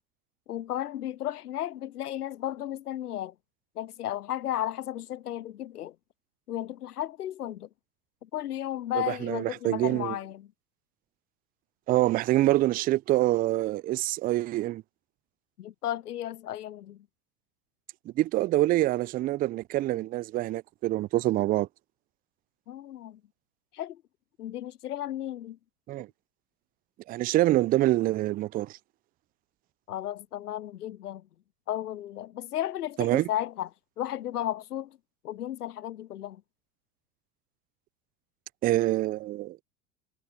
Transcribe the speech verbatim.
وكمان بتروح هناك بتلاقي ناس برضو مستنياك، تاكسي او حاجة على حسب الشركة هي بتجيب ايه، ويودوك لحد الفندق، وكل يوم طب بقى احنا يودوك لمكان محتاجين معين. اه محتاجين برضو نشتري بطاقة اس اي ام. دي بتاعت ايه اس اي ام دي؟ دي بطاقة دولية علشان نقدر نتكلم الناس بقى هناك وكده ونتواصل مع بعض. اه حلو. دي نشتريها منين دي؟ اه هنشتريها من قدام ال- المطار. خلاص تمام جدا. اول بس يا رب نفتكر تمام. ساعتها، الواحد بيبقى مبسوط وبينسى الحاجات دي كلها. آه